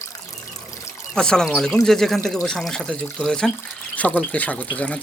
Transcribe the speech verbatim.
আসসালামু আলাইকুম। যে যেখান থেকে বসে আমার সাথে যুক্ত হয়েছেন সকলকে স্বাগত জানাচ্ছি।